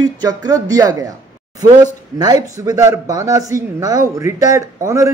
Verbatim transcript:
चक्र दिया गया। फर्स्ट नायब सूबेदार बाना सिंह, नाउ रिटायर्ड ऑनरेरी